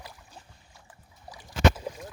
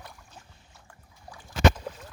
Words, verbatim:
(no speech)